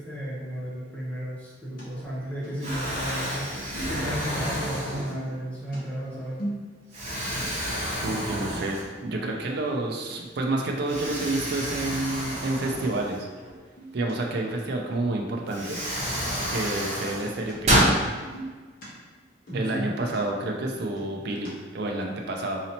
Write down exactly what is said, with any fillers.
Este, uno de los primeros grupos antes de que se no sé. Yo creo que los, pues más que todo yo lo he visto es en, en festivales. Digamos, aquí hay un festival como muy importante, que es el Estéreo Picnic. El año pasado creo que estuvo Billy, o el antepasado.